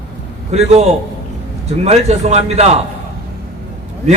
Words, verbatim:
그리고 정말 죄송합니다.